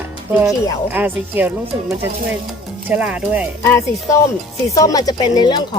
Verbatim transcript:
สีเขียวอ่าสีเขียวรู้สึกมันจะช่วยเชื้อราด้วยอ่าสีส้มสีส้มมันจะเป็นในเรื่องของ